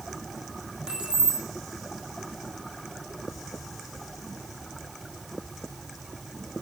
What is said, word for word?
(no speech)